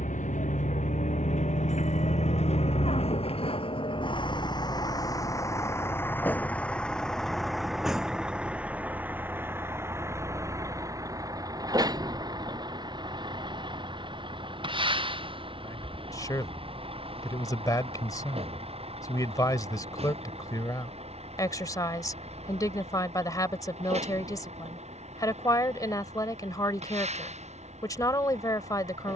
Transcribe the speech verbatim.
Surely that it was a bad concern, so we advised this clerk to clear out. Exercise, and dignified by the habits of military discipline, had acquired an athletic and hardy character, which not only verified the colonel's